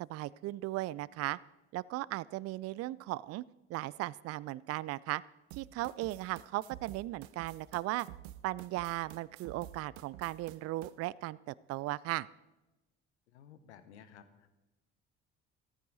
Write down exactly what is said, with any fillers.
สบายขึ้นด้วยนะคะแล้วก็อาจจะมีในเรื่องของหลายศาสนาเหมือนกันนะคะที่เขาเองอะค่ะเขาก็จะเน้นเหมือนกันนะคะว่าปัญญามันคือโอกาสของการเรียนรู้และการเติบโตอะค่ะแล้วแบบเนี้ยครับ